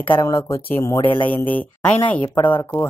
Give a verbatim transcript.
అధికారంలోకి వచ్చి మూడేళ్లయింది. అయినా ఇప్పటి వరకు